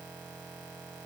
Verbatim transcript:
(no speech)